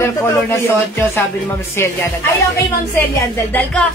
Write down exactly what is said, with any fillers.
Color na suot ko, sabi ni Ma'am Celia. Ay, okay, Ma'am Celia. Daldal ko.